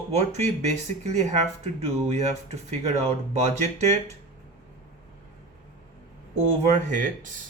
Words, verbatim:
what we basically have to do, we have to figure out budgeted overheads